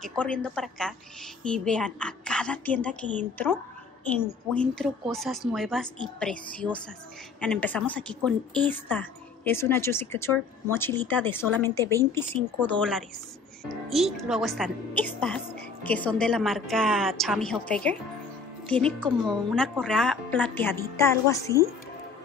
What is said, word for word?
corriendo para acá y vean, a cada tienda que entro encuentro cosas nuevas y preciosas. Vean, empezamos aquí con esta. Es una Juicy Couture mochilita de solamente veinticinco dólares. Y luego están estas que son de la marca Tommy Hilfiger. Tiene como una correa plateadita, algo así.